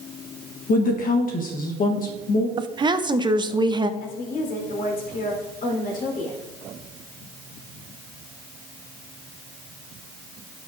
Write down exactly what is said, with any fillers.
Would the Countess's once more of passengers we have as we use it the words pure onomatopoeia.